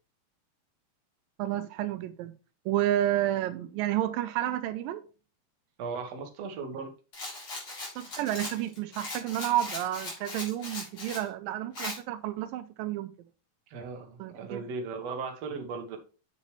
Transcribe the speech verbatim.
خلاص حلو جدا. ويعني هو كام حلقة تقريبا؟ هو خمستاشر برضه. طب حلو، يعني خفيف، مش هحتاج ان انا اقعد آه، كذا يوم كتير. لا انا ممكن اساسا اخلصهم في كام يوم كده. آه، في لذيذ، ببعتهولك برضه.